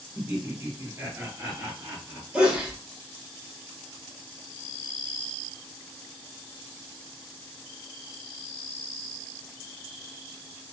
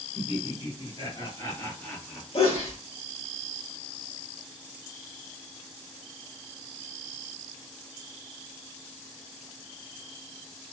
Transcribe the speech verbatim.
(no speech)